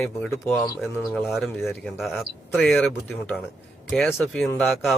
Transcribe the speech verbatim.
വീട്ടിൽ പോകാം എന്ന് നിങ്ങൾ ആരും വിചാരിക്കേണ്ട. അത്രയേറെ ബുദ്ധിമുട്ടാണ്. കെ എസ് എഫ് ഇ ഉണ്ടാക്കാൻ